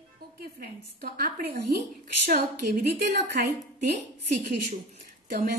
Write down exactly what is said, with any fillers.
Okay friends, તો આપણે અહીં ક્ષ કેવી રીતે લખાય તે શીખીશું. તમે